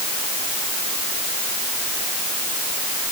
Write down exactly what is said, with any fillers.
(no speech)